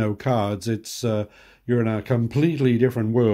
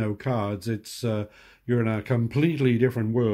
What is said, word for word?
no cards. It's uh, you're in a completely different world.